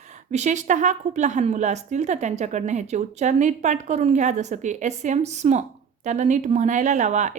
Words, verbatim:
विशेषतः खूप लहान मुलं असतील तर त्यांच्याकडनं ह्याचे उच्चार नीट पाठ करून घ्या. जसं की एस एम स्म, त्याला नीट म्हणायला लावा.